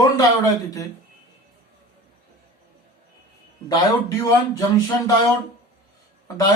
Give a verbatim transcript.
दोन डायोड आहेत इथे, diode D one junction diode, diode